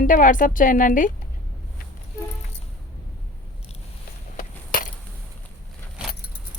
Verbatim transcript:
అంటే వాట్సాప్ చేయండి.